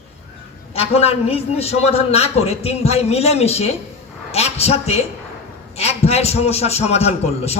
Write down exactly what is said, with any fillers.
এখন আর নিজ নিজ সমাধান না করে তিন ভাই মিলেমিশে একসাথে এক ভাইয়ের সমস্যার সমাধান করলো।